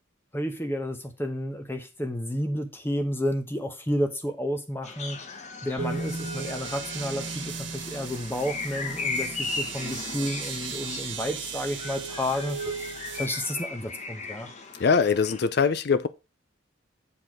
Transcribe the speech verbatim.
Häufiger, dass es doch dann recht sensible Themen sind, die auch viel dazu ausmachen, wer man ist. Ist man eher 'n rationaler Typ? Ist man vielleicht eher so 'n Bauchmensch und lässt sich so von Gefühlen und und und Vibes, sage ich mal, tragen? Vielleicht ist das 'n Ansatzpunkt, ja. Ja, ey, das ist 'n total wichtiger Pu